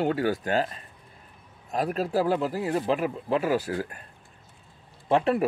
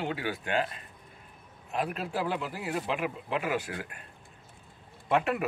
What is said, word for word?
ஊட்டி roast. அதுக்கடுத்தாப்புல பார்த்தீங்கன்னா இது butter butter roast. இது பட்டன் ரோஸ்ட்.